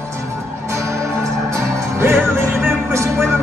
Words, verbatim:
Believe in me when